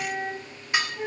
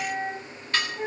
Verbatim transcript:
(no speech)